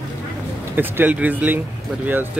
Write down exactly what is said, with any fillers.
It's still drizzling, but we are still